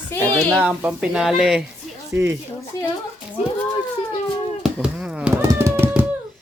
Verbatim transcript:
Ito na ang pampinali. Si. Si. Si. Wow.